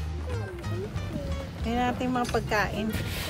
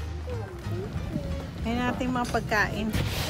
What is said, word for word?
Ngayon natin mga pagkain.